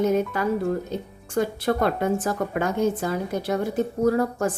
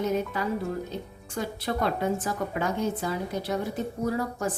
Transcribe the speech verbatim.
तांदूळ एक स्वच्छ कॉटनचा कपडा घ्यायचा आणि त्याच्यावरती पूर्ण पस